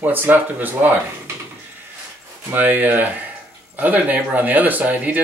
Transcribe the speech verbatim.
what's left of his log. My uh, other neighbor on the other side, he did